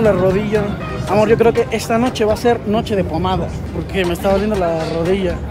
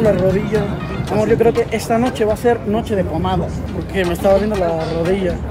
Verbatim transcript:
La rodilla. Amor, yo creo que esta noche va a ser noche de pomada, porque me está doliendo la rodilla.